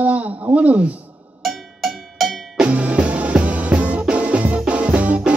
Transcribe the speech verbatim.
Vámonos.